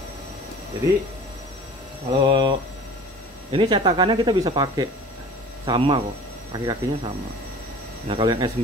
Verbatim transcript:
Jadi kalau ini cetakannya kita bisa pakai sama kok, kaki-kakinya sama. Nah kalau yang S sembilan